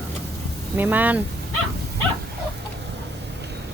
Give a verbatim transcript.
Memang